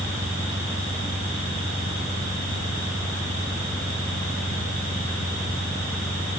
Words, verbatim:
(no speech)